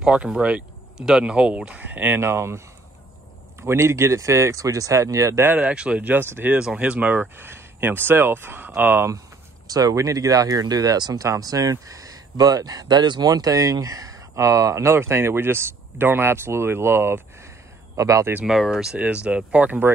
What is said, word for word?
parking brake doesn't hold, and um, we need to get it fixed. We just hadn't yet. Dad actually adjusted his on his mower himself, um, so we need to get out here and do that sometime soon. But that is one thing. Uh, another thing that we just don't absolutely love about these mowers is the parking brake